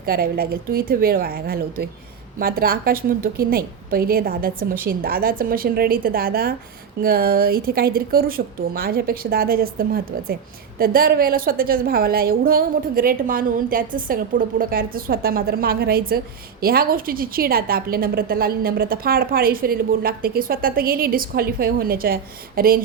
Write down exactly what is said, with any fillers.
करावी लागेल, तू इथे वेळ वाया घालवतोय. मात्र आकाश म्हणतो की नाही, पहिले दादाचं मशीन दादाचं मशीन रेडी, तर दादा इथे काहीतरी करू शकतो, माझ्यापेक्षा दादा जास्त महत्त्वाचं आहे. तर दरवेळेला स्वतःच्याच भावाला एवढं मोठं ग्रेट मानून त्याचंच सगळं पुढं पुढं करायचं, स्वतः मात्र मागं राहायचं. ह्या गोष्टीची चीड आता आपल्या नम्रताला आली. नम्रता फाड फाड ईश्वरीला बोलू लागते की स्वतः तर गेली डिस्क्वालिफाय होण्याच्या रेंज